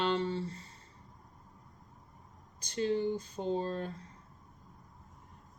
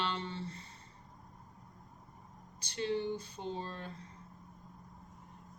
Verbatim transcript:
Um, two, four,